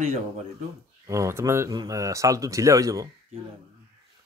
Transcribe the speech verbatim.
যাব পাৰে তো অ তোমাৰ সালটো ঢিলা হৈ যাব